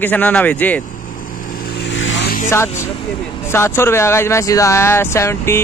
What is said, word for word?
किसी ने ना भेजे सात सात सौ रुपया का इसमें सीधा है सेवेंटी